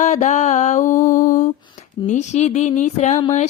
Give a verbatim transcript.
दाऊ निशिदिनी श्रम